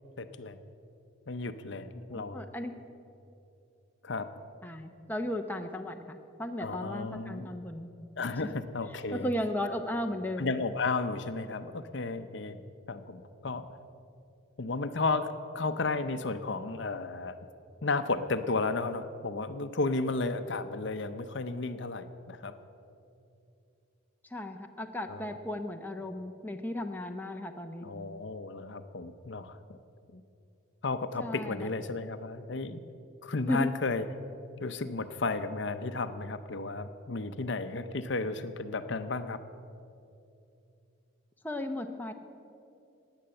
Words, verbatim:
เสร็จเลยไม่หยุดเลยเราเอออันนี้ครับใช่เราอยู่ต่างจังหวัดค่ะภาคเหนือ๋อตอนล่างภาคกลางตอนบนโอเคก็คือยังร้อนอบอ้าวเหมือนเดิมมันยังอบอ้าวอยู่ใช่ไหมครับโอเคเอฝั่งผมก็ผมว่ามันก็เข้าใกล้ในส่วนของเอ่อหน้าฝนเต็มตัวแล้วนะครับเนาะผมว่าช่วงนี้มันเลยอากาศมันเลยยังไม่ค่อยนิ่งๆเท่าไรนะครับใช่ค่ะอากาศแปรปรวนเหมือนอารมณ์ในที่ทำงานมากเลยค่ะตอนนี้อ๋อเหรอครับผมเนาะ เข้ากับ ใช่ topic วันนี้เลยค่ะ ใช่ไหมครับว่าเฮ้ยคุณบ้านเคยรู้สึกหมดไฟกับงานที่ทำไหมครับหรือว่ามีที่ไหนที่เคยรู้สึกเป็นแบบนั้นบ้างครับเคยหมดไฟ